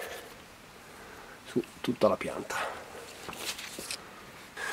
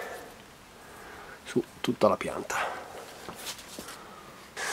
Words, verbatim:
su tutta la pianta.